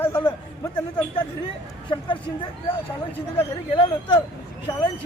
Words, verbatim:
काय झालं, मग त्यांनी त्यांच्या घरी शंकर शिंदे शालन शिंदेच्या घरी गेल्यानंतर शालन